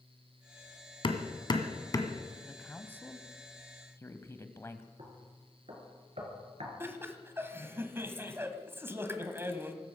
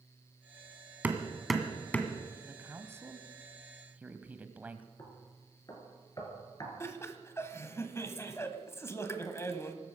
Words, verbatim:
The council? He repeated blankly. Just looking around.